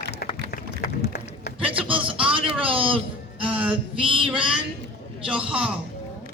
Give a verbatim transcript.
Principal's Honor of uh, Viren Johal.